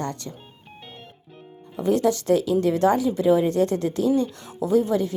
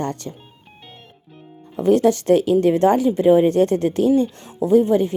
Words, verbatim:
задачі. Визначте індивідуальні пріоритети дитини у виборі